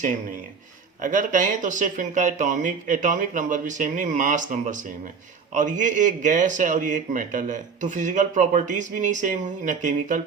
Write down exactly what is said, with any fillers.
Same नहीं है। अगर कहें तो सिर्फ इनका एटॉमिक एटॉमिक नंबर भी सेम नहीं, मास नंबर सेम है। और ये एक गैस है और ये एक मेटल है, तो फिजिकल प्रॉपर्टीज़ भी नहीं सेम हुई, ना केमिकल